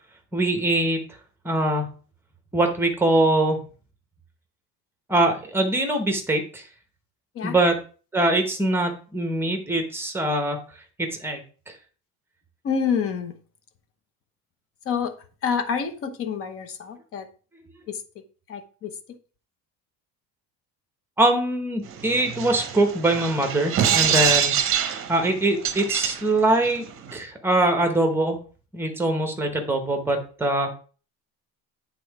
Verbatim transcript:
We ate uh what we call uh, uh do you know beefsteak? Yeah. But uh, it's not meat, it's uh it's egg. Hmm. So, uh, are you cooking by yourself that bistic, egg bistic? Um, it was cooked by my mother, and then uh, it, it it's like uh, adobo. It's almost like adobo, but uh,